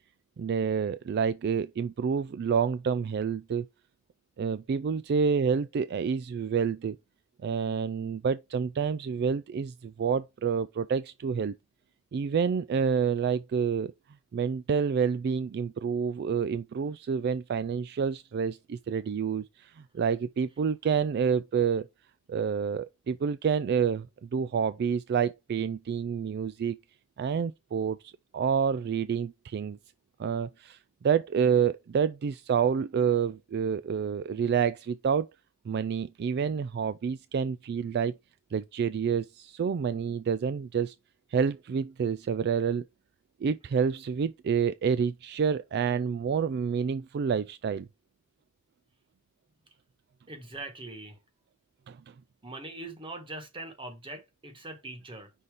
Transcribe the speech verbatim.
uh, like uh, improve long term health. Uh, people say health is wealth, and but sometimes wealth is what pro- protects to health. Even uh, like uh, mental well-being improve uh, improves when financial stress is reduced. Like people can uh, p- uh, people can uh, do hobbies like painting, music, and sports, or reading things uh, that uh, that the soul uh, uh, uh, relax without money. Even hobbies can feel like luxurious, so money doesn't just help with uh, several, it helps with a, a richer and more meaningful lifestyle. Exactly. Money is not just an object, it's a teacher.